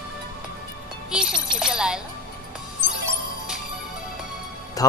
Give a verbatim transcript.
医生姐姐来了。